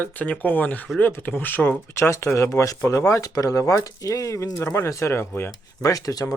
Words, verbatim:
Це нікого не хвилює, тому що часто забуваєш поливати, переливати, і він нормально це реагує. Бачите, в цьому